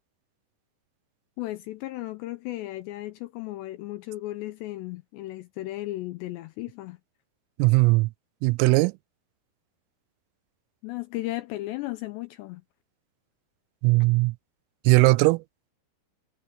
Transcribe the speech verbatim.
Pues sí, pero no creo que haya hecho como va- muchos goles en, en la historia del- de la FIFA. Ujú. ¿Y Pelé? No, es que yo de Pelé no sé mucho. Mm. ¿Y el otro?